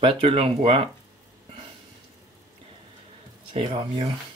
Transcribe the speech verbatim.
spatule en bois. Ça ira mieux.